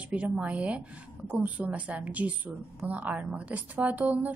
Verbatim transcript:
bir maye, qum su, məsələn, giy su buna ayırmaqda istifadə olunur.